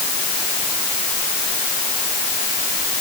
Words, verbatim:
(no speech)